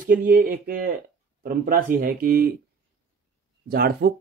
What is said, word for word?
इसके लिए एक परंपरा सी है कि झाड़ फूक